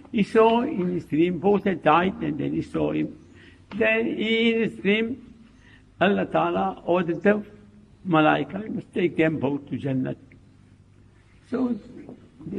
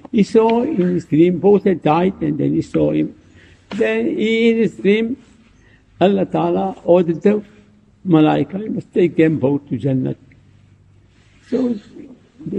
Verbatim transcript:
He saw in his dream, both had died, and then he saw him. Then in his dream, Allah Ta'ala ordered the Malaika, you must take them both to Jannah. So